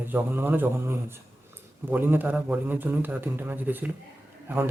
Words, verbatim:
জঘন্য মানে জঘন্যই হয়েছে। বোলিংয়ে তারা বোলিংয়ের জন্যই তারা তিনটে ম্যাচ জিতেছিল। এখন